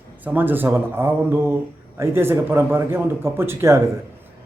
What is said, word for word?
ಸಮಂಜಸವಲ್ಲ. ಆ ಒಂದು ಐತಿಹಾಸಿಕ ಪರಂಪರೆಗೆ ಒಂದು ಕಪ್ಪು ಚುಕ್ಕೆ ಆಗಿದೆ.